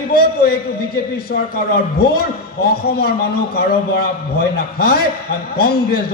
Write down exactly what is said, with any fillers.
তো এইটো বিজেপি চৰকাৰৰ ভুল অসমৰ মানুহ কাৰো বৰা ভয় নাখায় আৰু কংগ্ৰেছ